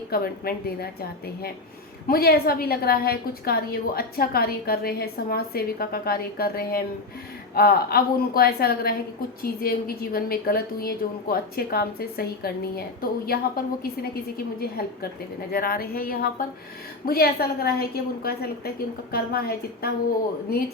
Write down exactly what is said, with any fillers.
Commitment देना चाहते हैं। मुझे ऐसा भी लग रहा है कुछ कार्य वो अच्छा कार्य कर रहे हैं, समाज सेविका का कार्य कर रहे हैं। आ, अब उनको ऐसा लग रहा है कि कुछ चीज़ें उनके जीवन में गलत हुई हैं जो उनको अच्छे काम से सही करनी है। तो यहाँ पर वो किसी न किसी की मुझे हेल्प करते हुए नज़र आ रहे हैं। यहाँ पर मुझे ऐसा लग रहा है कि अब उनको ऐसा लगता है कि उनका कर्मा है, जितना वो नीड